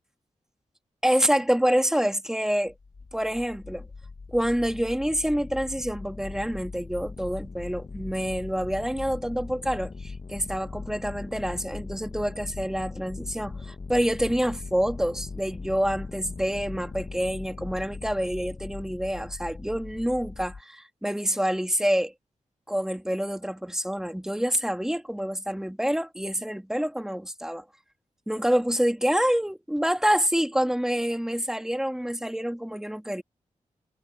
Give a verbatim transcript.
Exacto, por eso es que, por ejemplo, cuando yo inicié mi transición, porque realmente yo todo el pelo me lo había dañado tanto por calor que estaba completamente lacio, entonces tuve que hacer la transición. Pero yo tenía fotos de yo antes de más pequeña, cómo era mi cabello, ya yo tenía una idea, o sea, yo nunca me visualicé con el pelo de otra persona. Yo ya sabía cómo iba a estar mi pelo y ese era el pelo que me gustaba. Nunca me puse de que, ay, bata así, cuando me, me salieron, me salieron como yo no quería.